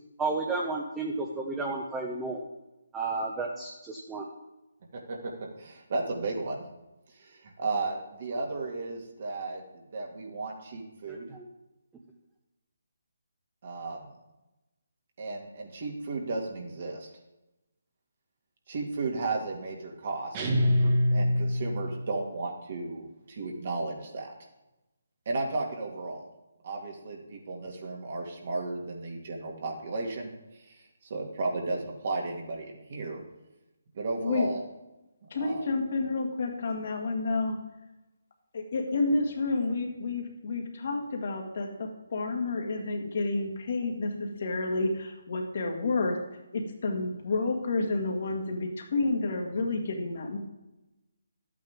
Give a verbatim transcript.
Oh, we don't want chemicals, but we don't want to pay any more. Uh, that's just one. That's a big one. Uh, the other is that that we want cheap food. Um, and and cheap food doesn't exist. Cheap food has a major cost, and, and consumers don't want to to acknowledge that. And I'm talking overall. Obviously, the people in this room are smarter than the general population, so it probably doesn't apply to anybody in here. But overall, Wait, can um, I jump in real quick on that one though? In this room, we, we've we've talked about that the farmer isn't getting paid necessarily what they're worth. It's the brokers and the ones in between that are really getting them.